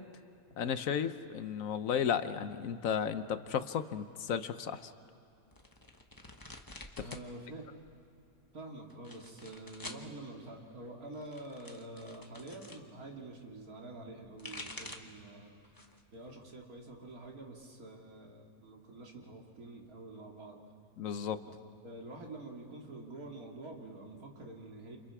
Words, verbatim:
انا شايف ان والله لا، يعني انت انت بشخصك انت تستاهل شخص احسن. انت فاهم آه، فا- الفكرة؟ فاهمك. اه بس آه، الواحد لما بيتع... أو انا آه، حاليا عادي، مش مش زعلان عليها قوي، شايف ان هي اه شخصيه كويسه وكل حاجه، بس آه، ما كناش متوافقين قوي مع بعض. بالظبط. الواحد لما بيكون في جوه الموضوع بيبقى مفكر ان هي